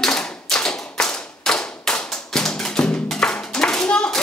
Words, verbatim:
Maintenant,